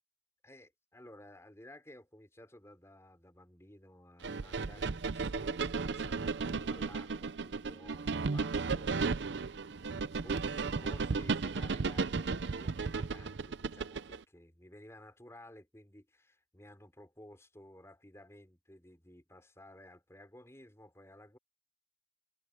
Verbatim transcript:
Eh, allora, al di là che ho cominciato da, da- da bambino a, a andare in piscina, a salire all'acqua, quindi ho, ho fatto molti corsi sia da grande che da principianti, diciamo che, che mi veniva naturale, quindi mi hanno proposto rapidamente di, di passare al preagonismo, poi all'agonismo.